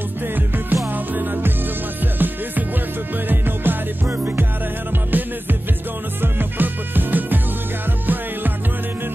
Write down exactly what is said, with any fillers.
Stated revolved, and I think to myself, is it worth it? But ain't nobody perfect. Gotta handle my business if it's gonna serve my purpose.